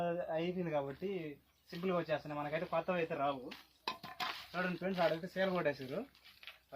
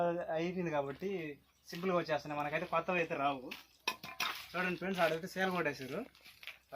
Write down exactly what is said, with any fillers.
అయిపోయింది కాబట్టి సింపుల్గా వచ్చేస్తున్నాయి. మనకైతే కొత్తవి అయితే రావు. చూడండి ఫ్రెండ్స్, ఆడైతే సేల్ కొట్టేసారు.